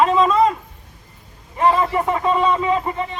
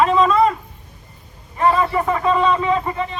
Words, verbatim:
आणि म्हणून या राज्य सरकारला आम्ही या ठिकाणी